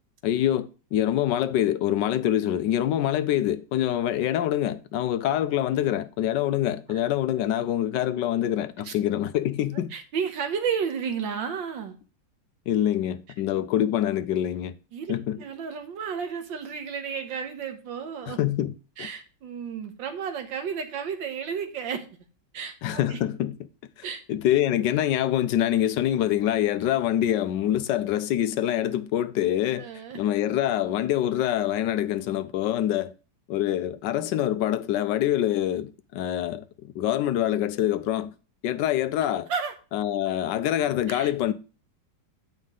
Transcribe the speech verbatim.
ஐயய்யோ! இங்க ரொம்ப மழை பெய்யுது. ஒரு மழைத்துளி சொல்லுது. இங்க ரொம்ப மழை பெய்யுது. கொஞ்சம் வ இடம் விடுங்க. நான் உங்க காருக்குள்ள வந்துக்கிறேன். கொஞ்சம் இடம் விடுங்க. கொஞ்சம் இடம் விடுங்க. நான் உங்க காருக்குள்ள வந்துக்கிறேன். அப்படிங்கிற மாரி. நீங்க கவிதை எழுதுவீங்களா? இல்லைங்க. அந்த குடிப்பனம் எனக்கு இல்லைங்க. இருக்கு. ஆனா ரொம்ப அழகா சொல்றீங்களே நீங்க கவிதை இப்போ. ம். பிரமாதம். கவிதை, கவிதை எழுதிக்க. அப்படி. இது எனக்கு என்ன ஞாபகம் வந்துச்சுன்னா, நீங்க சொன்னீங்க பார்த்தீங்களா? "எட்றா வண்டிய" முழுசா ட்ரெஸ் கிஸ்ஸெல்லாம் எடுத்து போட்டு, அ. நம்ம "எட்றா வண்டிய உட்றா வயநாடுக்குன்னு" சொன்னப்போ, அந்த ஒரு அரசன் ஒரு படத்துல வடிவேலு அ கவர்ன்மென்ட் வேலை கிடைச்சதுக்கப்புறம், "எட்றா எட்றா அ அக்ரஹாரத்த காலி பண்"